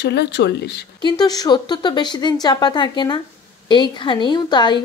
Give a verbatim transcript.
ছিল চল্লিশ। কিন্তু সত্তর তো বেশি দিন চাপা থাকে না, এইখানেও তাই